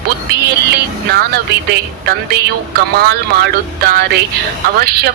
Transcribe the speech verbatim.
ಬುದ್ಧಿಯಲ್ಲಿ ಜ್ಞಾನವಿದೆ, ತಂದೆಯು ಕಮಾಲ್ ಮಾಡುತ್ತಾರೆ. ಅವಶ್ಯ